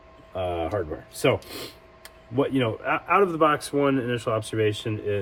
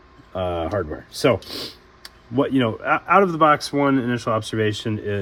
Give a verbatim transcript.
uh, hardware. So what, you know, out of the box, one initial observation is